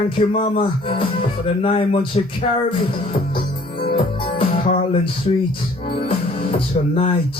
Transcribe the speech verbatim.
Thank you, Mama, for the nine months you carried me. Heartland Sweet tonight.